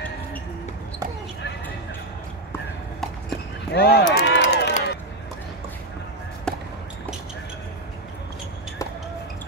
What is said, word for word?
Oh.